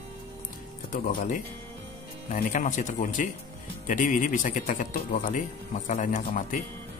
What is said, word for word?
Ketuk dua kali. Nah, ini kan masih terkunci. Jadi ini bisa kita ketuk dua kali, maka lainnya akan mati.